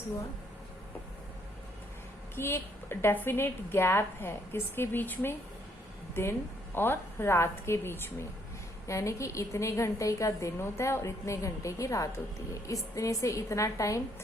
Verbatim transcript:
कि एक definite gap है किसके बीच में, दिन और रात के बीच में, यानी कि इतने घंटे का दिन होता है और इतने घंटे की रात होती है, इतने से इतना टाइम